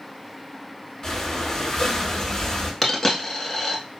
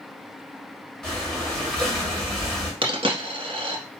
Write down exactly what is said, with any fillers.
(no speech)